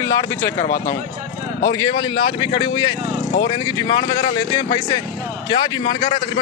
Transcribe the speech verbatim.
लाट भी चेक करवाता हूँ। और ये वाली लाट भी खड़ी हुई है और इनकी डिमांड वगैरह लेते हैं पैसे। क्या डिमांड कर रहा है? तकरीबन